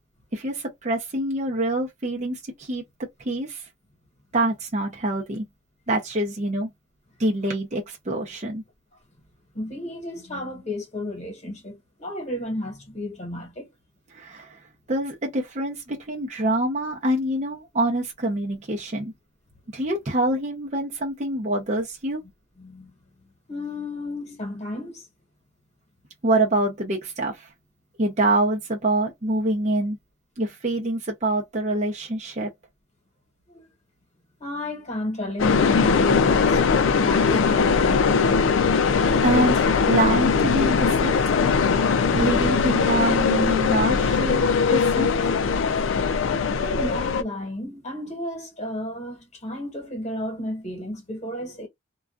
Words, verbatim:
If you're suppressing your real feelings to keep the peace, that's not healthy. That's just, you know, delayed explosion. We just have a peaceful relationship. Not everyone has to be dramatic. There's a difference between drama and, you know, honest communication. Do you tell him when something bothers you? Hmm, sometimes. What about the big stuff? Your doubts about moving in, your feelings about the relationship. I can't tell him everything. It's too complicated. And lying to him isn't leading him on when you know she isn't. I'm not lying. I'm just uh, trying to figure out my feelings before I say.